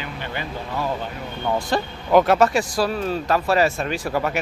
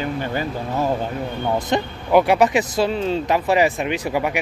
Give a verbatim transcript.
Un evento, ¿no? No sé. O capaz que son tan fuera de servicio, capaz que